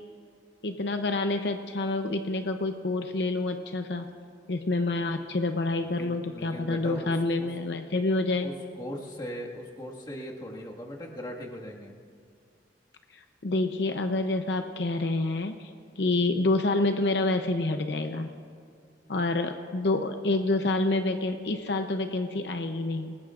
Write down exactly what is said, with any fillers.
इतना कराने से अच्छा मैं इतने का कोई कोर्स ले लूं अच्छा सा, जिसमें मैं अच्छे से पढ़ाई कर लूं, तो क्या नहीं पता बेटा, दो साल उस में मैं वैसे भी हो जाए। उस कोर्स से उस कोर्स से ये थोड़ी होगा बेटा, गिरा ठीक हो जाएंगे। देखिए, अगर जैसा आप कह रहे हैं कि दो साल में तो मेरा वैसे भी हट जाएगा, और दो एक दो साल में वैकें इस साल तो वैकेंसी आएगी नहीं,